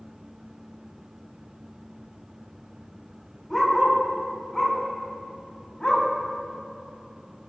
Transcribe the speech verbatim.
(no speech)